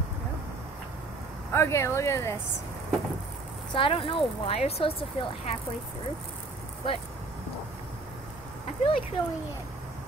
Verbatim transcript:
Okay, look at this. So I don't know why you're supposed to fill it halfway through, but I feel like filling it